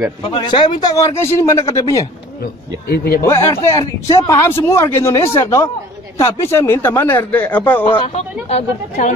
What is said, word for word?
Saya minta ke warga sini, mana K T P-nya? W R T R I, saya paham semua warga Indonesia, toh. Tapi saya minta mana R T apa?